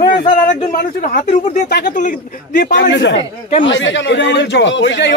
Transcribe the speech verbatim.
Sir আরেকজন মানুষের হাতের উপর দিয়ে টাকা তুলে দিয়ে পালাইছে কেমনে?